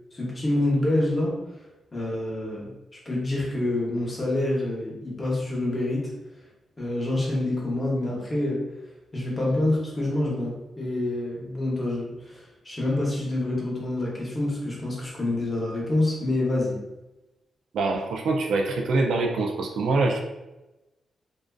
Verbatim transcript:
Ce petit monde belge là, euh, je peux te dire que mon salaire, euh, il passe sur Uber Eats. Euh, j'enchaîne les commandes, mais après, euh, je vais pas me plaindre parce que je mange bien. Et bon, toi, je, je sais même pas si je devrais te retourner la question parce que je pense que je connais déjà la réponse, mais vas-y. Bah, franchement, tu vas être étonné de la réponse parce que moi, là,